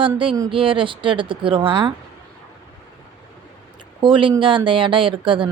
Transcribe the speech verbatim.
வந்து இங்கேயே ரெஸ்ட் எடுத்துக்கிடுவேன். கூலிங்காக அந்த இடம் இருக்குதுன்னு